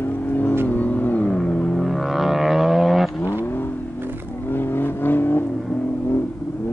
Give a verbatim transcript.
(no speech)